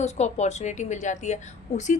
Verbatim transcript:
उसको अपॉर्चुनिटी मिल जाती है। उसी